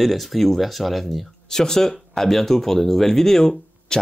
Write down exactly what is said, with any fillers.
et l'esprit ouvert sur l'avenir. Sur ce, à bientôt pour de nouvelles vidéos.